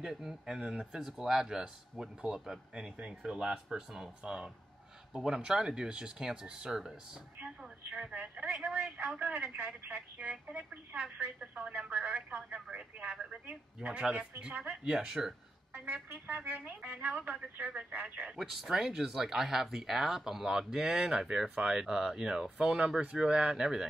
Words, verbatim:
didn't, and then the physical address wouldn't pull up anything for the last person on the phone. But what I'm trying to do is just cancel service. Cancel the service. All right, no worries. I'll go ahead and try to check here. Can I please have first the phone number or account number if you have it with you? You want to try the... Please have it? Yeah, sure. And may I please have your name? And how about the service address? What's strange is, like, I have the app, I'm logged in, I verified, uh, you know, phone number through that and everything.